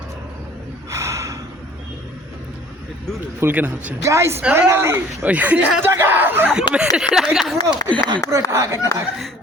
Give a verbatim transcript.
ফুল কেনা হচ্ছে guys finally